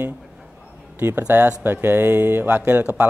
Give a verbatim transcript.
dipercaya sebagai wakil kepala